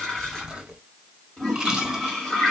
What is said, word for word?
(no speech)